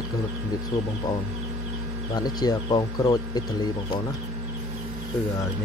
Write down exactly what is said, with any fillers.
Kalau việc xua bóng bóng và nó chia bóng crot Italy bóng bóng đó từ